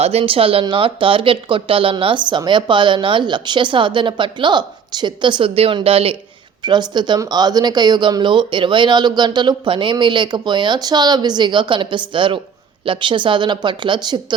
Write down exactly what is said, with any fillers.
సాధించాలన్నా, target కొట్టాలన్నా సమయపాలన, లక్ష్య సాధన పట్ల చిత్తశుద్ధి ఉండాలి. ప్రస్తుతం ఆధునిక యుగంలో ఇరవై నాలుగు గంటలు పనేమీ లేకపోయినా చాలా బిజీగా కనిపిస్తారు. లక్ష్య సాధన పట్ల చిత్త